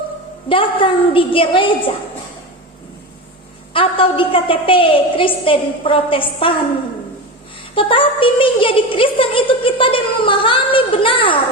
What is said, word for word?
datang di gereja atau di K T P Kristen Protestan. Tetapi menjadi Kristen itu kita dan memahami benar